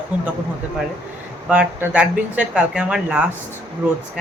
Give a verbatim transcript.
তখন তখন হতে পারে। বাট দ্যাট বিং সেড কালকে আমার লাস্ট গ্রোথ স্ক্যান।